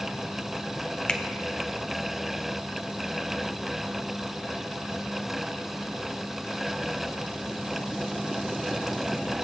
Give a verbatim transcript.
(no speech)